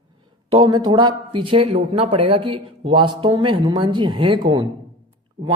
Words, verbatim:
तो हमें थोड़ा पीछे लौटना पड़ेगा कि वास्तव में हनुमान जी हैं कौन।